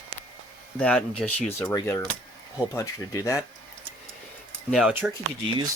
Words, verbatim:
that and just use a regular hole puncher to do that. Now, a trick you could use